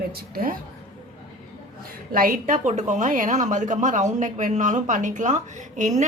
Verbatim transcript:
வச்சுட்டு லைட்டாக போட்டுக்கோங்க. ஏன்னா நம்ம அதுக்கப்புறமா ரவுண்ட் நெக் வேணுனாலும் பண்ணிக்கலாம். என்ன